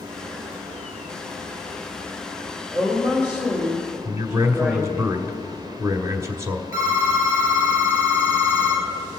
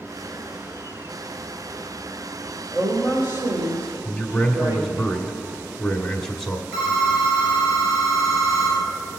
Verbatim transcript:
When you ran from his buried, Graham answered softly.